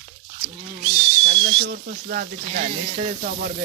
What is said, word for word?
Kalla sho'rpaslar ichida nechta sabar